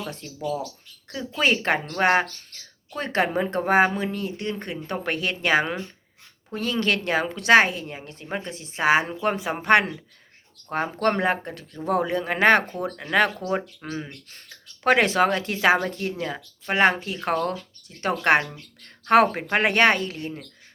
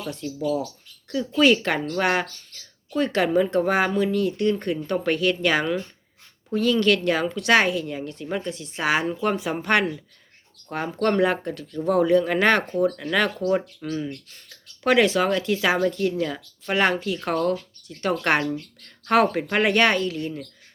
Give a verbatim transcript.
ก็สิบอกคือคุยกันว่าคุยกันเหมือนกับว่ามื้อนี้ตื่นขึ้นต้องไปเฮ็ดหยังผู้หญิงเฮ็ดหยังผู้ชายเฮ็ดหยังจังซี่มันก็สิสานความสัมพันธ์ความความรักก็คือเว้าเรื่องอนาคตอนาคตอืมพอได้สองอาทิตย์สามอาทิตย์เนี่ยฝรั่งที่เขาสิต้องการเฮาเป็นภรรยาอีหลีเนี่ย